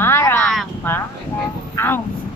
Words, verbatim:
Marang. Marang.